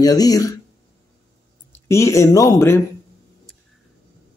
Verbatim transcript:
añadir y el nombre